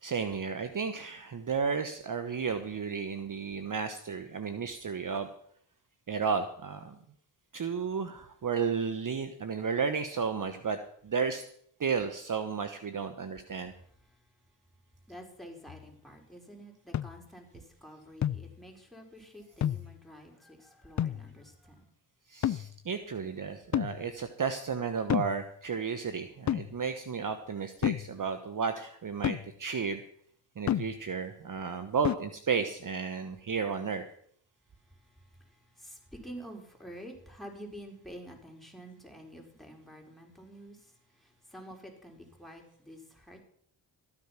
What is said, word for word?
Same here. I think there's a real beauty in the mastery, I mean, mystery of it all. Uh, two, we're le- I mean, we're learning so much, but there's still so much we don't understand. That's the exciting part, isn't it? The constant discovery. It makes you appreciate the human drive to explore and understand. It really does. Uh, it's a testament of our curiosity. Uh, It makes me optimistic about what we might achieve in the future, uh, both in space and here on Earth. Speaking of Earth, have you been paying attention to any of the environmental news? Some of it can be quite disheartening.